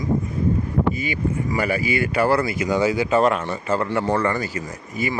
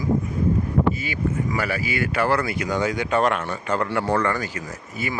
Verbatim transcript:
ഈ മല, ഈ ടവർ നിൽക്കുന്നത്, അതായത് ടവറാണ്, ടവറിൻ്റെ മുകളിലാണ് നിൽക്കുന്നത്. ഈ